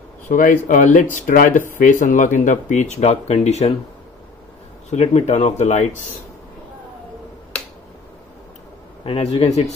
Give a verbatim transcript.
So guys, uh, let's try the face unlock in the pitch dark condition. So let me turn off the lights, and as you can see, it's